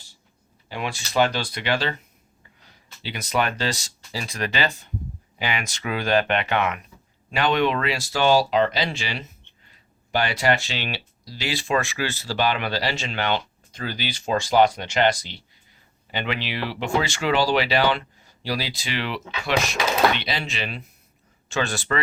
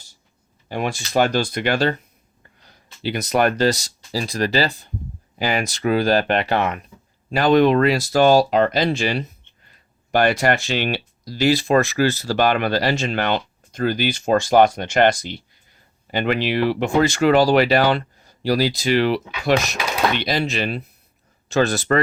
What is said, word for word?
And once you slide those together, you can slide this into the diff and screw that back on. Now we will reinstall our engine by attaching these four screws to the bottom of the engine mount through these four slots in the chassis. And when you, before you screw it all the way down, you'll need to push the engine towards the spur